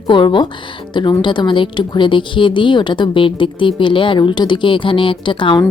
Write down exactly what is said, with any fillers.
করব। তো রুমটা তোমাদের একটু ঘুরে দেখিয়ে দিই। ওটা তো বেড দেখতেই পেলে, আর উল্টো দিকে এখানে একটা কাউন্ট